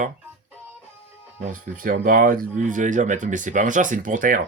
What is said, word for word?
Bon, c'est en bas, vu, j'allais dire, mais attends, mais c'est pas un chat, c'est une panthère.